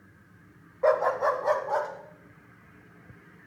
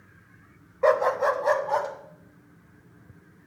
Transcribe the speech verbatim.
(no speech)